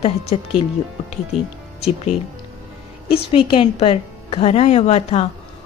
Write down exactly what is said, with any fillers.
तहज्जुद के लिए उठी थी। जिब्रील इस वीकेंड पर घर आया हुआ था